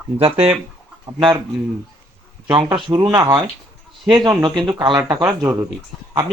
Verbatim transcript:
যাতে আপনার জংটা শুরু না হয়, সেজন্য কিন্তু কালারটা করা জরুরি। আপনি